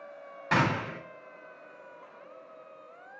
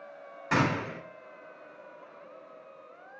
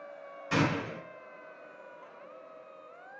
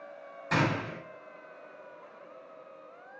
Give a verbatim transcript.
(no speech)